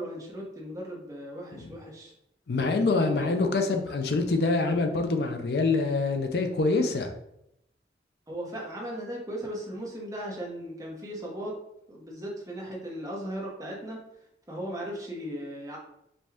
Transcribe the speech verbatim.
أنشيلوتي المدرب وحش وحش مع انه مع انه كسب انشيلوتي ده عمل برضو مع الريال نتائج كويسه. هو فعلا عمل نتائج كويسه بس الموسم ده عشان كان فيه اصابات بالذات في ناحيه الاظهره بتاعتنا فهو معرفش يع-